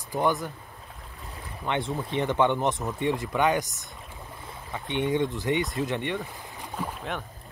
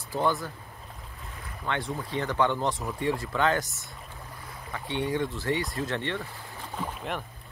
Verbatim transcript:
Gostosa. Mais uma que entra para o nosso roteiro de praias aqui em Angra dos Reis, Rio de Janeiro. Tá vendo?